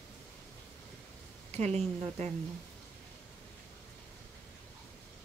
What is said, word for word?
Qué lindo, Eterno.